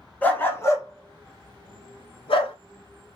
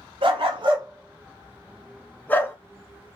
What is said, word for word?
(no speech)